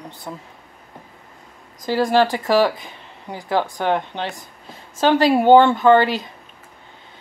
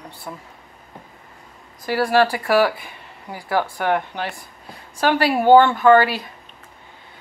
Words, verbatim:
Some, so he doesn't have to cook. And he's got uh, nice, something warm, hearty